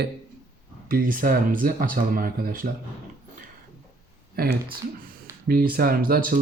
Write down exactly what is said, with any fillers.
bilgisayarımızı açalım arkadaşlar. Evet, bilgisayarımız açıldı.